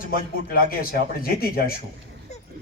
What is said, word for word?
મજબૂત લાગે છે, આપણે જીતી જશું.